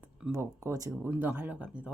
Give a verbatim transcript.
먹고 지금 운동하려고 합니다.